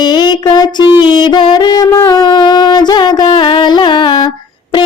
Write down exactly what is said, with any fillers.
एकची धर्म जगाला